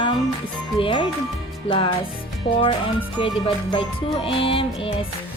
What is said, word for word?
m squared plus four m squared divided by two m is